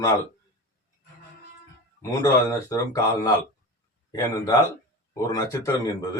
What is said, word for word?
நாள். மூன்றாவது நட்சத்திரம் கால் நாள். ஏனென்றால் ஒரு நட்சத்திரம் என்பது